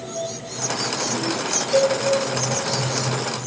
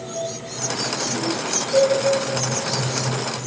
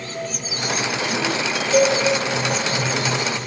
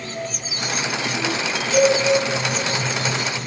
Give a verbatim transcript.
(no speech)